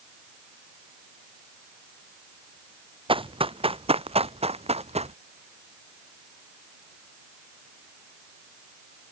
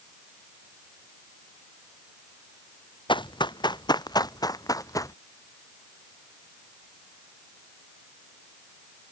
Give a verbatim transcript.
(no speech)